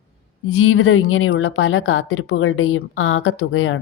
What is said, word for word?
ജീവിതം ഇങ്ങനെയുള്ള പല കാത്തിരിപ്പുകളുടെയും ആകത്തുകയാണ്.